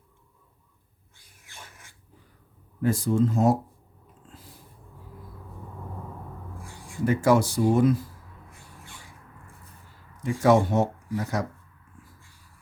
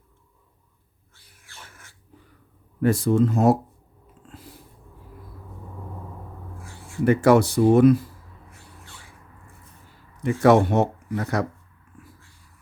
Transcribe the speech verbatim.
ได้ศูนย์หกได้เก้าศูนย์ได้เก้าหกนะครับ